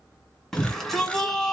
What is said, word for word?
Come on!